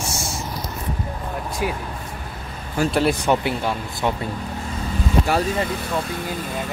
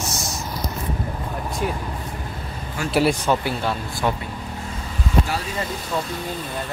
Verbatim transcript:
अच्छे थे। हम चले शॉपिंग करने। शॉपिंग गल दी साडी शॉपिंग ही नहीं है।